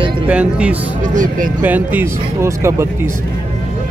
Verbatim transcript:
पैंतीस पैंतीस और उसका बत्तीस।